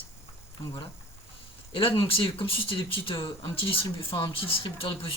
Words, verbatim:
Donc voilà. Et là donc c'est comme si c'était des petites, euh, un petit distribu enfin un petit distributeur de potions.